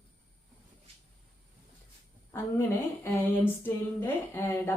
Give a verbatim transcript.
അങ്ങനെ എൻസ്റ്റൈലിൻ്റെ